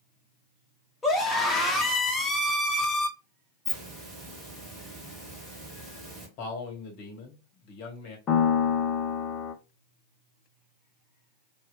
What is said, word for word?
Following the demon, the young man